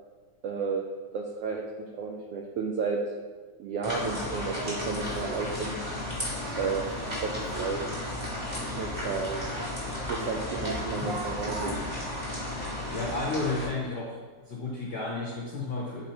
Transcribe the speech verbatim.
Äh, das reizt mich auch nicht mehr. Ich bin seit Jahren so, dass ich emotional bin, äh, Spotify, Spotify, das ganze Ding, Ja, Audio höre ich eigentlich auch so gut wie gar nicht. Höchstens mal für